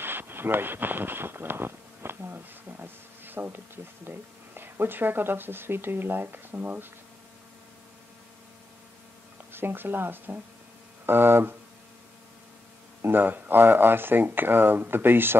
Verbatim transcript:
Right. Great. Well, I sold it yesterday. Which record of the suite do you like the most? Sings the Last, huh? Um, no, I, I think um, the B-side